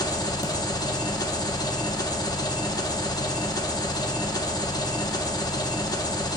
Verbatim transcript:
(no speech)